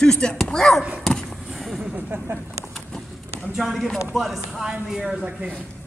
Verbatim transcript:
Two-step. I'm trying to get my butt as high in the air as I can.